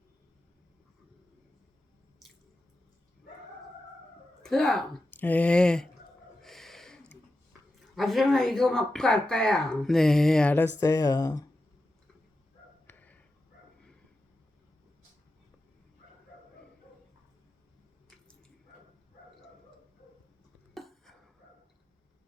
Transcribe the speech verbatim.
그럼. 네. 아줌마 이거 먹고 갈 거야. 네, 알았어요.